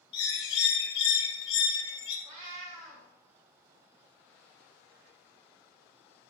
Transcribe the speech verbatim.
(no speech)